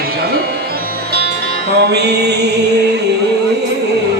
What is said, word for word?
আমি